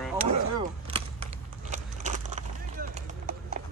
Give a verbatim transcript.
Oh, two.